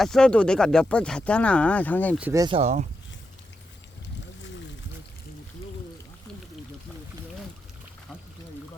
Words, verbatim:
잤어도 내가 몇 번 잤잖아, 선생님 집에서.